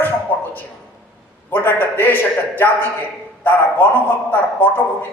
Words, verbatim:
সম্পর্ক ছিল। গোটা একটা দেশ, একটা জাতিকে তারা গণহত্যার পটভূমি